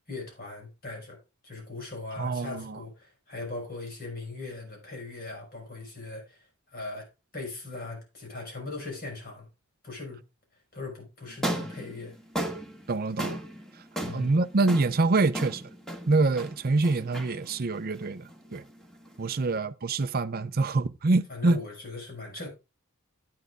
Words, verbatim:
乐团带着，就是鼓手啊、架子哦鼓，还有包括一些民乐的配乐啊，包括一些呃贝斯啊、吉他，全部都是现场，不是都是不不是那种配乐。懂了懂了。嗯，那那演唱会确实，那个陈奕迅演唱会也是有乐队的，对，不是不是泛伴奏。反正我觉得是蛮正。